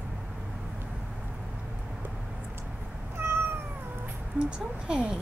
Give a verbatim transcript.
It's okay.